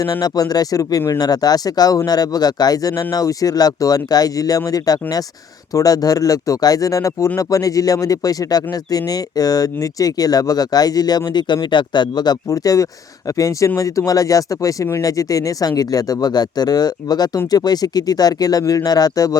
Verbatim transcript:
जणांना पंधराशे रुपये मिळणार. आता असं का होणार आहे बघा, काही जणांना उशीर लागतो आणि काही जिल्ह्यामध्ये टाकण्यास थोडा धर लागतो. काही जणांना पूर्णपणे जिल्ह्यामध्ये पैसे टाकण्यास त्याने निश्चय केला बघा, काही जिल्ह्यामध्ये कमी टाकतात बघा. पुढच्या पेन्शनमध्ये तुम्हाला जास्त पैसे मिळण्याचे त्याने सांगितले. आता बघा तर बघा तुमचे पैसे किती तारखेला मिळणार आहात